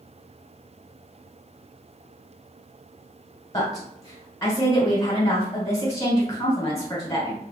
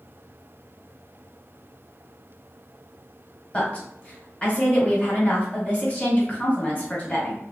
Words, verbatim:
But I say that we have had enough of this exchange of compliments for today.